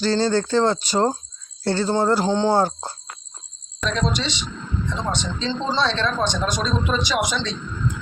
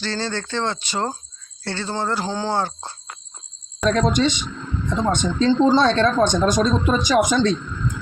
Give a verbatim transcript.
স্ক্রিনে দেখতে পাচ্ছ এটি তোমাদের হোমওয়ার্ক। একে পঁচিশ এত পার্সেন্ট, তিন পূর্ণ একের আট পার্সেন্ট, তাহলে সঠিক উত্তর হচ্ছে অপশান বি।